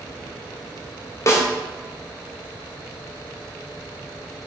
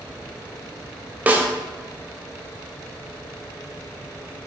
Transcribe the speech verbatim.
(no speech)